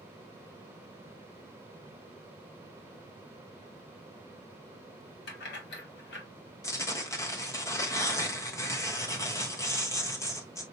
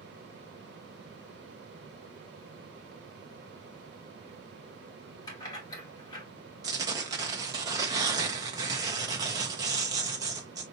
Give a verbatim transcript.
(no speech)